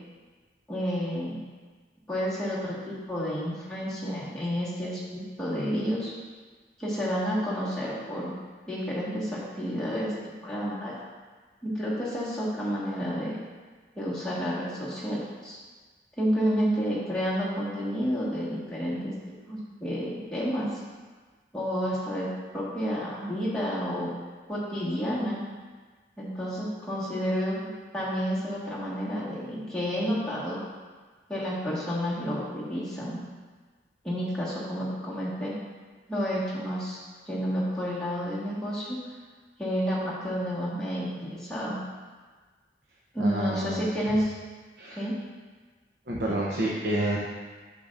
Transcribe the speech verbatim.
eh, puede ser otro tipo de influencia en este aspecto de ellos, que se dan a conocer por diferentes actividades que puedan dar. Y creo que esa es otra manera de, de usar las redes sociales, simplemente creando contenido de diferentes tipos de temas o hasta de tu propia vida o cotidiana. Entonces considero también esa otra manera de que he notado que las personas lo utilizan. En mi caso, como te comenté, lo he hecho más yéndome por el lado del negocio, que la parte donde más me he utilizado. No sé Ah, si tienes, ¿sí? perdón, sí. eh,